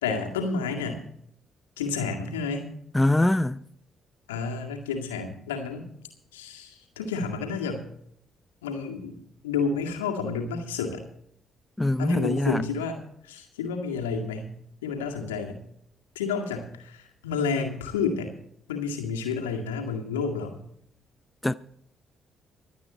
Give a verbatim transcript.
แต่ต้นไม้เนี่ยกินแสงใช่ไหมอ่าอ่านั่นกินแสงดังนั้นทุกอย่างมันก็น่าจะมันดูไม่เข้ากับมนุษย์มากที่สุดอะเออไม่อาจจะถ้าในมุมยากคุณคิดว่าคิดว่ามีอะไรอีกไหมที่มันน่าสนใจเนี่ยที่นอกจากแมลงพืชเนี่ยมันมีสิ่งมีชีวิตอะไรอีกนะบนโลกเราจะ